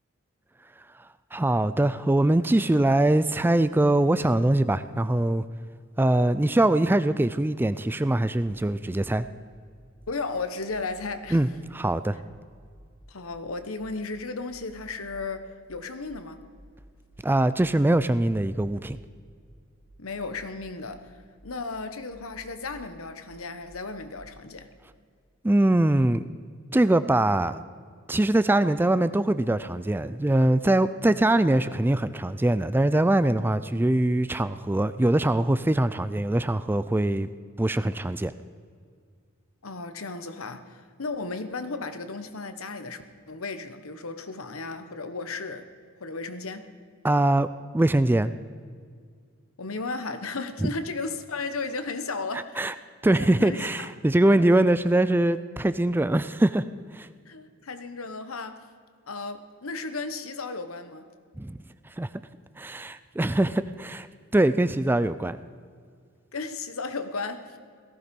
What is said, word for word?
好的，我们继续来猜一个我想的东西吧。然后，呃，你需要我一开始给出一点提示吗？还是你就直接猜？不用，我直接来猜。嗯，好的。好，我第一个问题是这个东西它是有生命的吗？啊、这是没有生命的一个物品。没有生命的。那这个的话是在家里面比较常见，还是在外面比较常见？嗯，这个吧，其实在家里面，在外面都会比较常见。嗯、在在家里面是肯定很常见的，但是在外面的话，取决于场合，有的场合会非常常见，有的场合会不是很常见。哦，这样子的话，那我们一般都会把这个东西放在家里的什么位置呢？比如说厨房呀，或者卧室，或者卫生间。啊、卫生间。我们一般喊，那这个范围就已经很小了。对，你这个问题问的实在是太精准了。太精准的话，呃，那是跟洗澡有关吗？对，跟洗澡有关。跟洗澡有关。